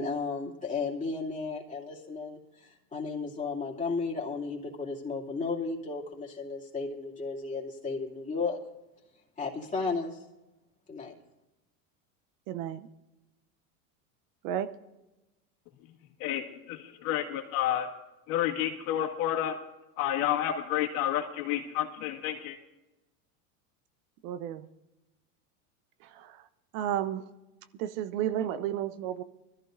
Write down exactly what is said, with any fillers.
um, and being there and listening. My name is Laura Montgomery, the owner of Ubiquitous Mobile Notary, dual commission in the state of New Jersey and the state of New York. Happy signings. Good night. Good night. Greg? Hey, this is Greg with uh, Notary Gate, Clearwater, Florida. Uh, y'all have a great uh, rest of your week. Talk soon. Thank you. Will do. Um, this is Leland with Leland's Mobile